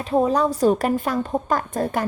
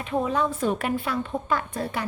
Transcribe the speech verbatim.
โทรเล่าสู่กันฟังพบปะเจอกัน